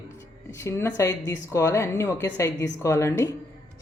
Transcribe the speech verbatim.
చిన్న సైజ్ తీసుకోవాలి, అన్నీ ఒకే సైజ్ తీసుకోవాలండి.